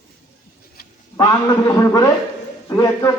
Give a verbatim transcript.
বাংলাদেশের করে দুই একজন